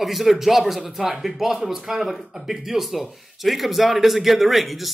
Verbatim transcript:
of these other jobbers at the time. Big Boss Man was kind of like a big deal still. So he comes out, he doesn't get in the ring. He just